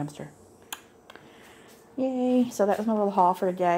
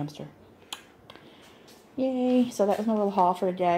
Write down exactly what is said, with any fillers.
hamster. Yay. So that was my little haul for today.